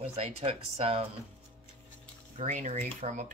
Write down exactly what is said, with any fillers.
was I took some greenery from a